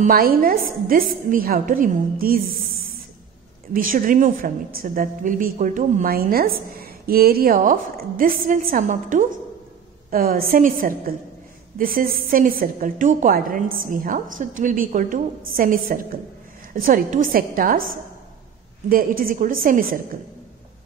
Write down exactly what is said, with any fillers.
minus this we have to remove. These we should remove from it. So that will be equal to minus area of, this will sum up to uh, semicircle. This is semicircle. Two quadrants we have. So it will be equal to semicircle. Sorry, two sectors. There it is equal to semicircle.